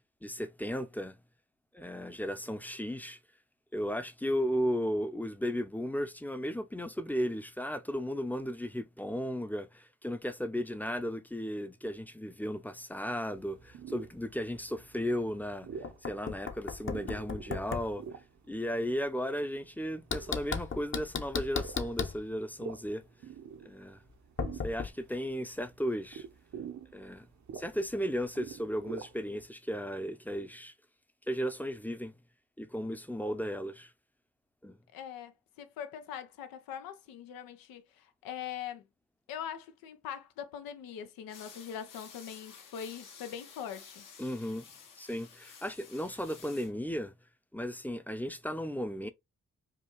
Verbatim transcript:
de setenta, é, geração X, eu acho que o- os baby boomers tinham a mesma opinião sobre eles. Ah, todo mundo manda de riponga, que não quer saber de nada do que, do que a gente viveu no passado, sobre do que a gente sofreu na, sei lá, na época da Segunda Guerra Mundial. E aí agora a gente pensando a mesma coisa dessa nova geração, dessa geração Z. Não sei, acho que tem certos, é, certas semelhanças sobre algumas experiências que, a, que, as, que as gerações vivem e como isso molda elas. É, se for pensar de certa forma, sim, geralmente, é, eu acho que o impacto da pandemia, assim, na nossa geração também foi, foi bem forte. Uhum, sim. Acho que não só da pandemia, mas assim, a gente está num momento